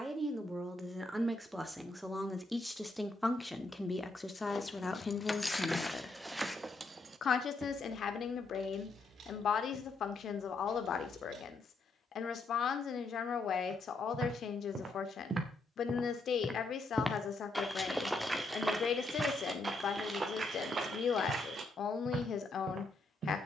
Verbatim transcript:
Variety in the world is an unmixed blessing so long as each distinct function can be exercised without hindrance to another. Consciousness inhabiting the brain embodies the functions of all the body's organs and responds in a general way to all their changes of fortune. But in this state, every cell has a separate brain, and the greatest citizen, by his existence, realizes only his own happiness.